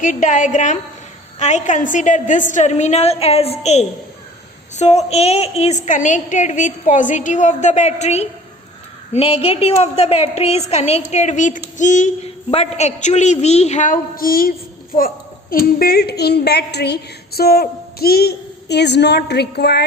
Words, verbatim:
circuit diagram, I consider this terminal as A. So A is connected with positive of the battery, negative of the battery is connected with key, but actually we have key for inbuilt in battery, so key is not required.